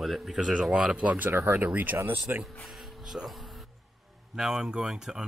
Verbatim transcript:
with it because there's a lot of plugs that are hard to reach on this thing. So now I'm going to